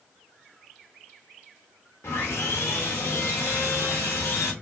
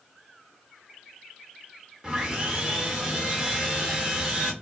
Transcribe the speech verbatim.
(no speech)